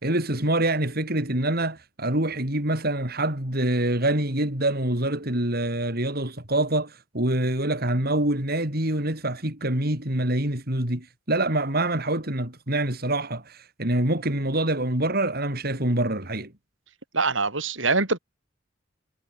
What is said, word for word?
الاستثمار يعني فكرة ان انا اروح اجيب مثلا حد غني جدا ووزارة الرياضة والثقافة ويقول لك هنمول نادي وندفع فيه كمية الملايين الفلوس دي. لا لا، مع- مهما حاولت انك تقنعني الصراحة ان ممكن الموضوع ده يبقى مبرر، انا مش شايفه مبرر الحقيقة. لا انا بص، يعني انت